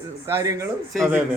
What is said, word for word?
കാര്യങ്ങളും ചെയ്യും.